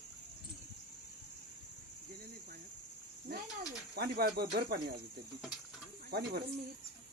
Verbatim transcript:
पाणी भर पाणी पाणी भर